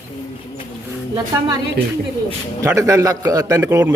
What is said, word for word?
ਲੱਤਾਂ ਮਾਰੀਆਂ ਕਿਸੇ ਮੇਰੀ ਸਾਢੇ ਤਿੰਨ ਲੱਖ ਤਿੰਨ ਕਰੋੜ